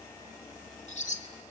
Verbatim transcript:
(no speech)